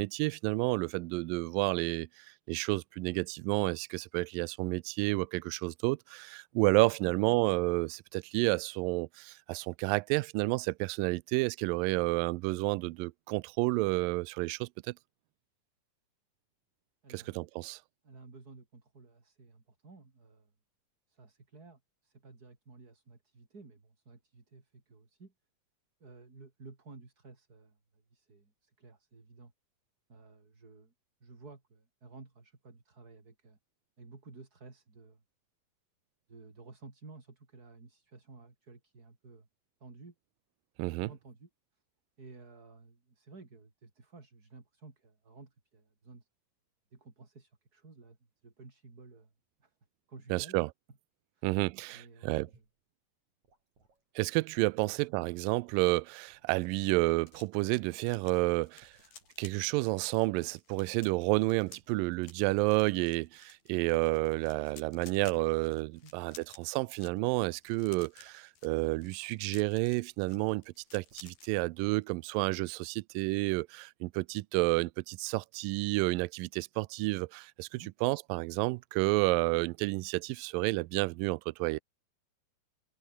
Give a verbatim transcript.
métier finalement, le fait de de voir les les choses plus négativement, est-ce que ça peut être lié à son métier ou à quelque chose d'autre? Ou alors finalement, heu, c'est peut-être lié à son à son caractère finalement, sa personnalité? Est-ce qu'elle aurait, heu, un besoin de de contrôle, heu, sur les choses peut-être? Elle Qu'est-ce que a tu en penses? elle a un besoin de contrôle assez important, heu, ça c'est clair. C'est pas directement lié à son activité, mais bon, son activité fait que aussi. Heu, le le point du stress, heu, oui, c'est c'est clair, c'est évident. Heu, je je vois qu'elle rentre à chaque fois du travail avec, heu, avec beaucoup de stress, de de de ressentiment, surtout qu'elle a une situation actuelle qui est un peu tendue, Mmh mh. extrêmement tendue et heu, c'est vrai que des des fois, je j'ai l'impression qu'elle rentre et puis elle a besoin de décompenser sur quelque chose là, c'est le punching ball, heu, Bien conjugal sûr. Mmh mh. et heu, Ouais. je Est-ce que tu as pensé par exemple, heu, à lui, heu, proposer de faire, heu, quelque chose ensemble? C'est pour essayer de renouer un petit peu le le dialogue et et heu, la la manière, heu, ben, d'être ensemble finalement. Est-ce que, heu heu, lui suggérer finalement une petite activité à deux comme soit un jeu de société, heu, une petite, heu, une petite sortie, heu, une activité sportive? Est-ce que tu penses par exemple que, heu, une telle initiative serait la bienvenue entre toi et